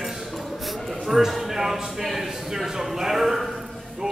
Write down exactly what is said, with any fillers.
The first announcement is there's a letter